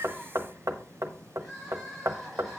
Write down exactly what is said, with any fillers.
(no speech)